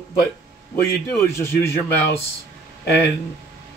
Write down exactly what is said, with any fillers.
But what you do is just use your mouse and